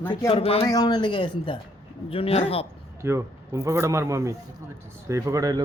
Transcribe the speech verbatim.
junior half কিও কোন পকেটে মারবো আমি এই পকেটে